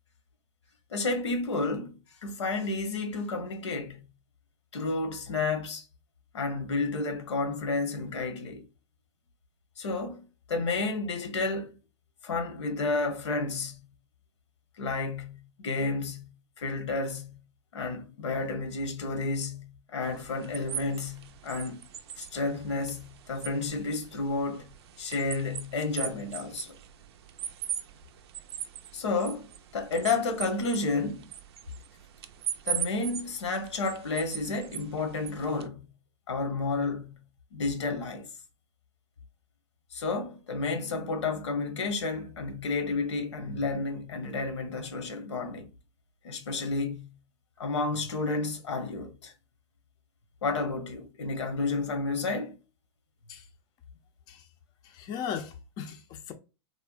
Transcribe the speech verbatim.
The shy people to find easy to communicate throughout snaps and build to that confidence and guidely. So the main digital fun with the friends like games, filters, and biodynamic stories add fun elements and strengthness. The friendship is throughout shared enjoyment also. So the end of the conclusion, the main snapshot plays is an important role our moral digital life. So the main support of communication and creativity and learning, entertainment, the social bonding, especially among students or youth. What about you? Any conclusion from your side? Yes,